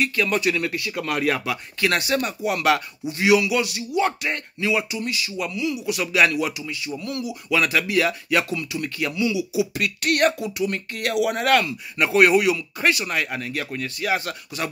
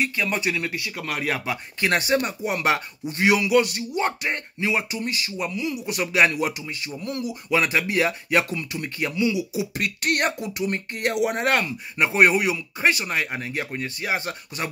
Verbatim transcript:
hiki ambacho nimekishika mahali hapa kinasema kwamba viongozi wote ni watumishi wa Mungu. Kwa sababu gani? Watumishi wa Mungu wana tabia ya kumtumikia Mungu kupitia kutumikia wanadamu. Na kwa hiyo huyo Mkristo naye anaingia kwenye siasa kwa sababu